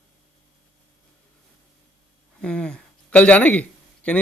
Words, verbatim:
कल जाने की